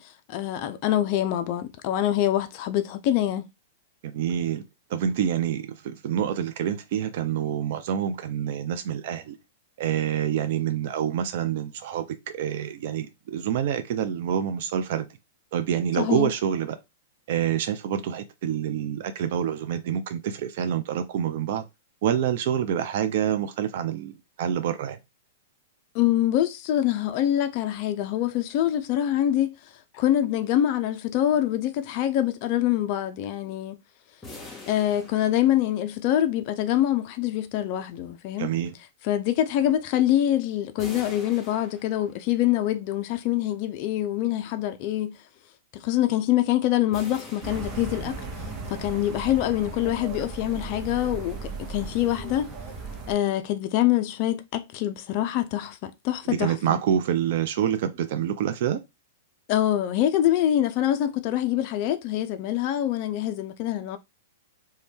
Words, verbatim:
آآ أنا وهي مع بعض، أو أنا وهي وواحدة صاحبتها كده يعني. جميل. طب أنتِ يعني في في النُقط اللي اتكلمتِ فيها كانوا معظمهم كان ناس من الأهل، آآ يعني من أو مثلًا من صحابِك، آآ يعني زملاء كده اللي هُم على المستوى الفردي. طيب يعني لو جوّه صحيح. الشغل بقى، آآ شايفة برضه حتّة ال الأكل بقى والعزومات دي ممكن تفرق فعلًا وتقرّبكم ما بين بعض، والّا الشغل بيبقى حاجة مختلفة عن الحياة اللي برّه يعني؟ إمم، بُص أنا هاقول لك على حاجة، هو في الشغل بصراحة عندي كنا بنتجمّع على الفطار، ودي كانت حاجة بتقرّبنا من بعض، يعني آآ كنا دايمًا يعني الفطار بيبقى تجمُّع وما حدش بيفطر لوحده، فاهم؟ جميل. فدي كانت حاجة بتخلّي ال كلنا قريبين لبعض كده، ويبقى في بيننا وِد، ومش عارفة مين هيجيب إيه، ومين هيحضّر إيه، خصوصًا إن كان في مكان كده للمطبخ، مكان تجهيز الأكل، فكان بيبقى حلو أوي إن كل واحد بيقف يعمل حاجة، وك كان في واحدة آآ كانت بتعمل شوية أكل بصراحة تحفة، تحفة، دي كانت تحفة. معاكم في الشغل كانت بتعمل لكم الأكل ده؟ آه، هي كانت زميلة لينا، فأنا مثلًا كنت أروح أجيب الحاجات وهي تعملها، وأنا أجهّز المكان اللي هنقعد